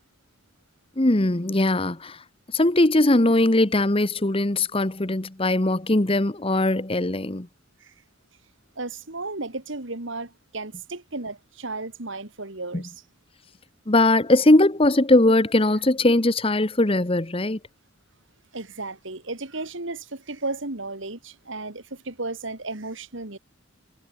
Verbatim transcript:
Hmm, yeah. Some teachers unknowingly damage students' confidence by mocking them or yelling. A small negative remark can stick in a child's mind for years. But a single positive word can also change a child forever, right? Exactly. Education is fifty percent knowledge and fifty percent emotional news.